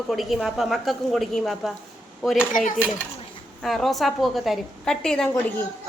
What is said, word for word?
കൊടുക്കും വാപ്പ, മക്കൾക്കും കൊടുക്കും വാപ്പ ഒരേ പ്ലേറ്റിൽ. ആ റോസാപ്പൂവൊക്കെ തരും, കട്ട് ചെയ്താൽ കൊടുക്കും.